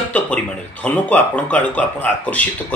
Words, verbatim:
पर्याप्त परिमाण धन को आपण आड़क आकर्षित